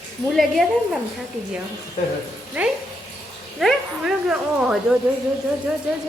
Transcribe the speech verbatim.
મુલે ગયા હતા ને તમે થાકી ગયા નહીં નહીં મેં ઓ જો જો જો જો જો જો